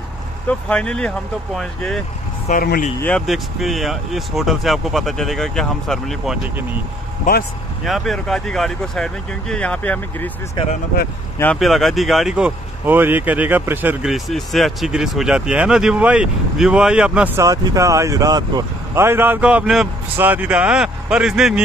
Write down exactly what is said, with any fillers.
तो फाइनली हम तो पहुंच गए सरमली। ये आप देख सकते हैं, इस होटल से आपको पता चलेगा कि हम सरमली पहुंचे कि नहीं। बस यहाँ पे रुका दी गाड़ी को साइड में, क्योंकि यहाँ पे हमें ग्रीस व्रीस कराना था। यहाँ पे लगा दी गाड़ी को और ये करेगा प्रेशर ग्रीस, इससे अच्छी ग्रीस हो जाती है ना दीपू भाई। दीपू भाई अपना साथ ही था आज रात को, आज रात को अपने साथ ही था, पर इसने